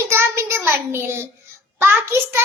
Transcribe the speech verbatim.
പഹൽഗാമിന്റെ മണ്ണിൽ പാകിസ്ഥാൻ